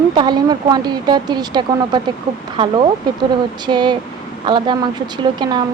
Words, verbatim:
তাহলিমের কোয়ান্টিটিটা তিরিশ টাকা অনুপাতে খুব ভালো। ভেতরে হচ্ছে আলাদা মাংস ছিল কিনা